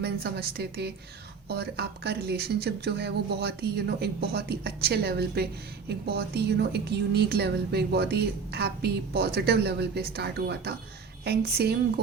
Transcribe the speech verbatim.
मैं समझते थे और आपका रिलेशनशिप जो है वो बहुत ही यू नो एक बहुत ही अच्छे लेवल पे, एक बहुत ही यू नो एक यूनिक लेवल पे, एक बहुत ही हैप्पी पॉजिटिव लेवल पे स्टार्ट हुआ था। And same